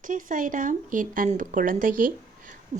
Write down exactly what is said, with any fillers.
ஜெய் சாய்ராம். என் அன்பு குழந்தையே,